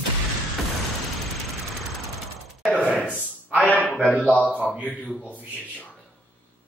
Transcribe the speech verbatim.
Hello friends, I am Ubaidullah from YouTube Official Shot.